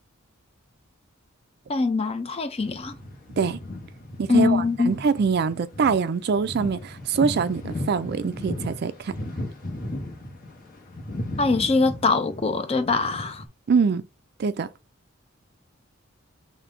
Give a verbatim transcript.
在南太平洋。对，你可以往南嗯，太平洋的大洋洲上面缩小你的范围，你可以猜猜看。它也是一个岛国，对吧？嗯，对的。